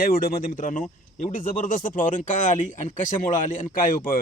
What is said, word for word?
या व्हिडिओमध्ये मित्रांनो एवढी जबरदस्त फ्लॉवरिंग का आली आणि कशामुळे आली आणि काय उपाय